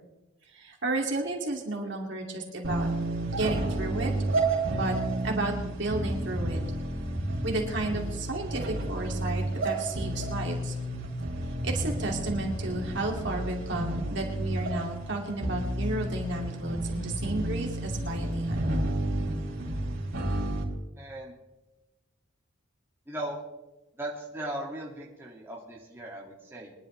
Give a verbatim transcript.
Our resilience is no longer just about getting through it, but about building through it with a kind of scientific foresight that saves lives. It's a testament to how far we've come that we are now talking about aerodynamic loads in the same breath as bayanihan. And you know, that's the real victory of this year, I would say.